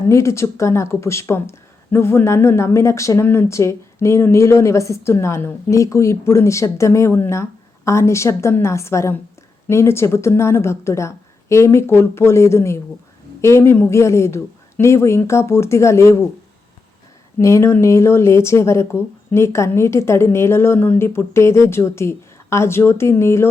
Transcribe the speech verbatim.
నీటి చుక్క నాకు పుష్పం. నువ్వు నన్ను నమ్మిన క్షణం నుంచే నేను నీలో నివసిస్తున్నాను. నీకు ఇప్పుడు నిశ్శబ్దమే ఉన్నా ఆ నిశ్శబ్దం నా స్వరం. నేను చెబుతున్నాను భక్తుడా, ఏమీ కోల్పోలేదు నీవు, ఏమీ ముగియలేదు, నీవు ఇంకా పూర్తిగా లేవు. నేను నీలో లేచే వరకు నీ కన్నీటి తడి నేలలో నుండి పుట్టేదే జ్యోతి. ఆ జ్యోతి నీలో